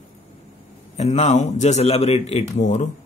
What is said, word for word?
And now just elaborate it more.